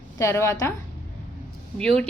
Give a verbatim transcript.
తర్వాత బ్యూటీ